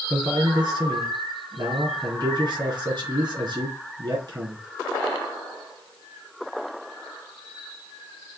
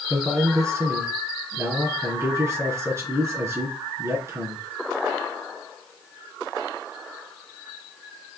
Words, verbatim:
Confide this to me now and give yourself such ease as you yet can.